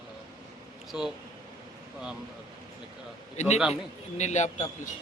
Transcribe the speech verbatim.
so ఎన్ని ఎన్ని ల్యాప్టాప్లు